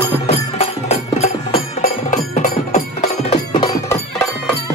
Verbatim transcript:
(no speech)